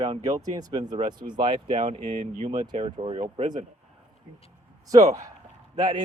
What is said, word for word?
found guilty and spends the rest of his life down in Yuma Territorial Prison. So, that is